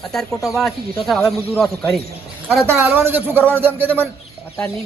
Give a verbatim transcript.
અત્યારે કોટો વાસી ગયો તો હવે મજૂરો છું કરી. અરે અત્યારે હાલવાનું છે, શું કરવાનું છે એમ કે મને અત્યારે